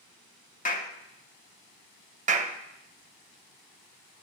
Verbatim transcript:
(no speech)